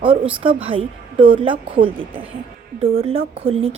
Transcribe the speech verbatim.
और उसका भाई डोर लॉक खोल देता है। डोर लॉक खोलने